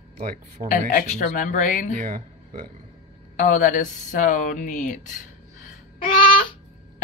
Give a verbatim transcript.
like formations. An extra membrane? Yeah. But... Oh, that is so neat.